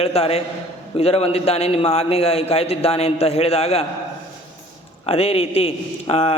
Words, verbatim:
ಹೇಳ್ತಾರೆ, ವಿದುರ ಬಂದಿದ್ದಾನೆ, ನಿಮ್ಮ ಆಜ್ಞೆಗಾಗಿ ಕಾಯುತ್ತಿದ್ದಾನೆ ಅಂತ ಹೇಳಿದಾಗ ಅದೇ ರೀತಿ